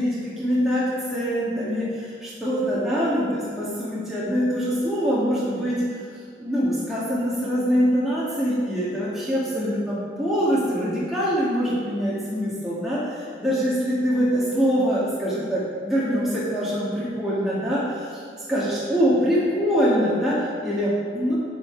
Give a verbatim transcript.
какими-то акцентами, что-то, да. Ну, то есть, по сути, одно и то же слово может быть, ну, сказано с разной интонацией, и это вообще абсолютно полностью радикально может менять смысл, да. Даже если ты в это слово, скажем так, вернемся к нашему "прикольно", да, скажешь: "О, прикольно", да, или ну